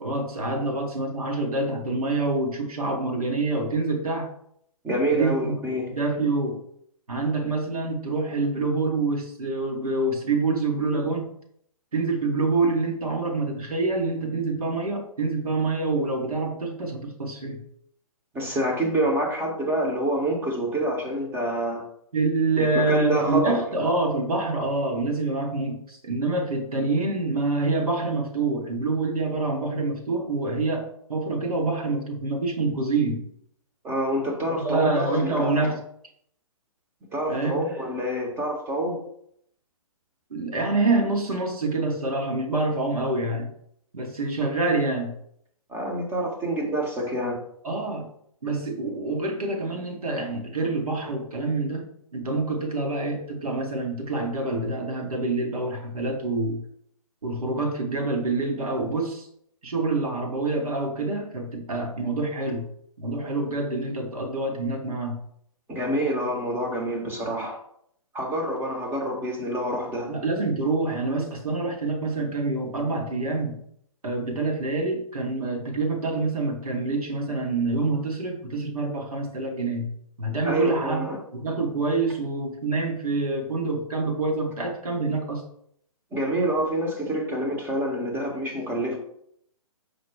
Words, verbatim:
غطس قعدنا غطس مثلا عشر دقايق تحت المية وتشوف شعاب مرجانية وتنزل تحت. جميل دي أوي، جميل. ده في يوم. عندك مثلا تروح البلو هول والس- والثري بولز والبلو لاجون. تنزل في البلو هول اللي انت عمرك ما تتخيل ان انت تنزل فيها ميه، تنزل فيها ميه ولو بتعرف تغطس هتغطس فيها. بس أكيد بيبقى معاك حد بقى اللي هو منقذ وكده، عشان أنت في المكان ال- ده في خطر. اليخت اه في البحر اه لازم يبقى معاك منقذ، انما في التانيين ما هي بحر مفتوح. البلو هول دي عباره عن بحر مفتوح، وهي حفره كده وبحر مفتوح ما فيش منقذين. اه، وأنت بتعرف تعوم بقى بقى؟ انت أنت ونفسك. بتعرف تعوم فاهم. ولا إيه؟ بتعرف تعوم؟ يعني هي نص نص كده الصراحه، مش بعرف اعوم قوي يعني، بس شغال يعني. يعني تعرف تنجد نفسك يعني. اه بس و- وغير كده كمان انت يعني غير البحر والكلام من ده، انت ممكن تطلع بقى ايه، تطلع مثلا تطلع الجبل بتاع دهب ده بالليل بقى، والحفلات و... والخروجات في الجبل بالليل بقى، وبص شغل العربوية بقى وكده، فبتبقى موضوع حلو. موضوع حلو بجد ان انت تقضي وقت هناك معاه. جميل، اه الموضوع جميل بصراحة. هجرب، أنا هجرب بإذن الله وأروح ده. لا لازم تروح يعني، بس اصلا انا رحت هناك مثلا كام يوم، اربع ايام، بثلاث ليالي. كان التكلفه بتاعته مثلا ما كملتش مثلا يوم، هتصرف هتصرف اربع خمس تلاف جنيه، وهتعمل كل أيوة حاجه ما- وتاكل كويس وتنام في فندق في كامب كويس. انا كنت قاعد في كامب هناك اصلا. جميل، اه في ناس كتير اتكلمت فعلا إن دهب مش مكلفة.